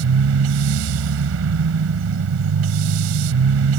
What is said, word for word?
(no speech)